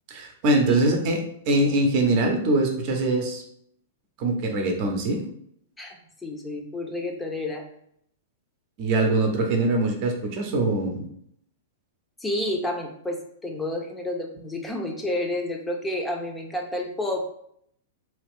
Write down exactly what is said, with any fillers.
Bueno, entonces, eh, en, en general, tú escuchas es como que reggaetón, ¿sí? Sí, soy full reggaetonera. ¿Y algún otro género de música escuchas o...? Sí, también pues tengo dos géneros de música muy chéveres. Yo creo que a mí me encanta el pop.